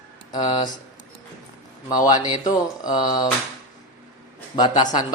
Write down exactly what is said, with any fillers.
uh, Mawane itu uh, batasan